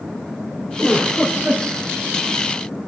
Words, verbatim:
(no speech)